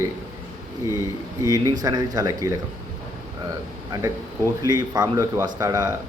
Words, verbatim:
ఈ ఈ ఇన్నింగ్స్ అనేది చాలా కీలకం. అంటే కోహ్లీ ఫామ్లోకి వస్తాడా